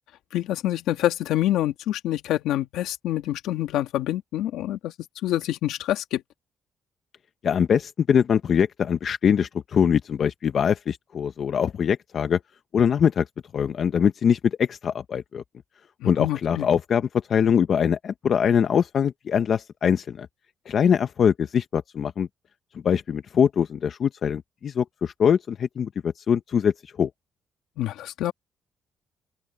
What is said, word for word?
Wie lassen sich denn feste Termine und Zuständigkeiten am besten mit dem Stundenplan verbinden, ohne dass es zusätzlichen Stress gibt? Ja, am besten bindet man Projekte an bestehende Strukturen wie zum Beispiel Wahlpflichtkurse oder auch Projekttage oder Nachmittagsbetreuung an, damit sie nicht mit Extraarbeit wirken. Und auch Mhm, klare okay. Aufgabenverteilung über eine App oder einen Aushang, die entlastet Einzelne. Kleine Erfolge sichtbar zu machen, zum Beispiel mit Fotos in der Schulzeitung, die sorgt für Stolz und hält die Motivation zusätzlich hoch. Ja, das glaube